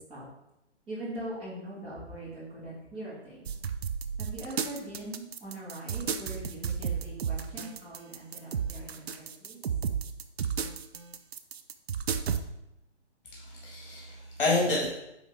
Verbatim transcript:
stop, even though I know the operator couldn't hear a thing. Have you ever been on a ride where you immediately question how you ended up there in the first place? I had that